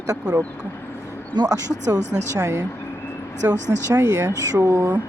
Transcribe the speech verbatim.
Та коробка. Ну, а що це означає? Це означає, що